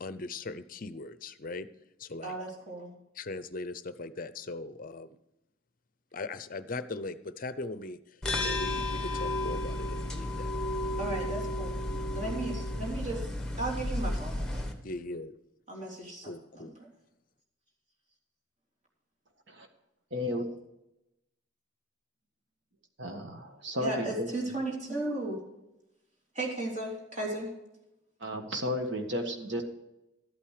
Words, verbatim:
under certain keywords, right? So like oh, that's cool. translated stuff like that. So um, I, I I got the link, but tap in with me and then we, we can talk more about it if you need that. All right, that's cool. Let me let me just I'll give you my phone. Yeah, yeah. I'll message you. Cool. Hey. Uh, sorry. Yeah, it's two twenty-two. Hey, Kaiser. Kaiser. Um, sorry for interruption. Just